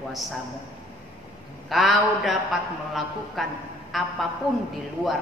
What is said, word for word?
kuasamu. Engkau dapat melakukan apapun di luar